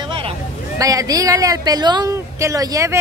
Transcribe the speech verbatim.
Vaya, dígale al pelón que lo lleve